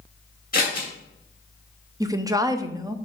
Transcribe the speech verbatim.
You can drive, you know.